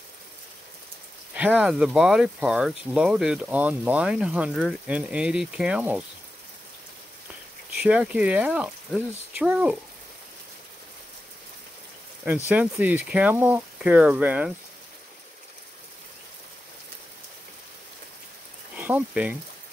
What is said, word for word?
had the body parts loaded on nine hundred eighty camels. Check it out. This is true. And since these camel caravans humping